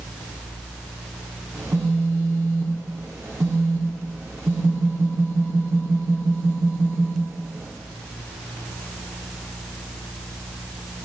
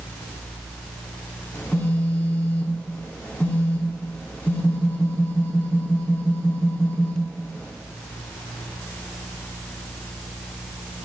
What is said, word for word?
(no speech)